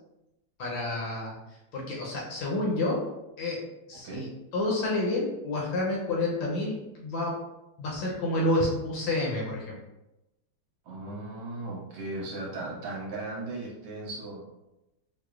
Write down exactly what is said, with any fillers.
para, porque, o sea, según yo, eh, Ok. si todo sale bien, Warhammer cuarenta mil va, va a ser como el U S U C M, por ejemplo. Ah, ok, o sea, tan, tan grande y extenso.